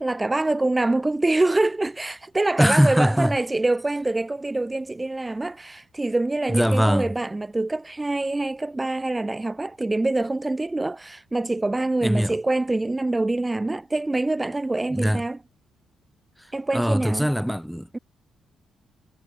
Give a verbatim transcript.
Là cả ba người cùng làm một công ty luôn. Tức là cả ba người bạn thân này chị đều quen từ cái công ty đầu tiên chị đi làm á. Thì giống như là những Dạ cái người vâng, bạn mà từ cấp hai hay cấp ba hay là đại học á thì đến bây giờ không thân thiết nữa, mà chỉ có ba người em mà chị hiểu. quen từ những năm đầu đi làm á. Thế mấy người bạn thân của em thì Dạ. sao, em quen khi Ờ, thực nào? ra là bạn